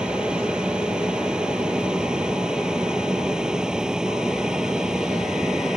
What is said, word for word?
(no speech)